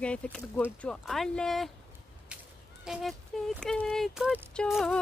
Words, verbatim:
የፍቅር ጎጆ አለ የፍቅር ጎጆ